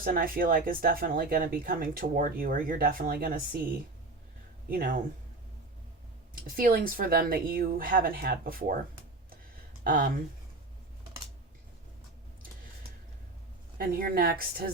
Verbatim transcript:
person I feel like is definitely going to be coming toward you, or you're definitely going to see, you know, feelings for them that you haven't had before. Um, and here next, his